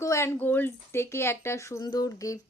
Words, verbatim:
eco and gold থেকে একটা সুন্দর গিফট